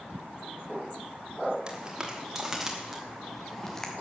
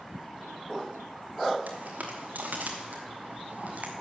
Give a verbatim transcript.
(no speech)